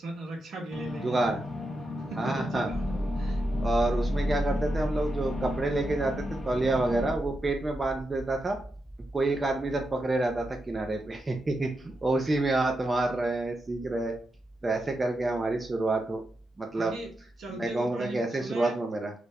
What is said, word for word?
रक्षा के लिए लेके जुगाड़। हाँ हाँ। और उसमें क्या करते थे हम लोग, जो कपड़े लेके जाते थे तौलिया वगैरह, वो पेट में बांध देता था, कोई एक आदमी जब पकड़े रहता था किनारे पे और उसी में हाथ मार रहे हैं, सीख रहे हैं। तो ऐसे करके हमारी शुरुआत हो, मतलब आगे मैं चलते हुए कहूँगा कि पढ़ाई ऐसे सुना शुरुआत है। में मेरा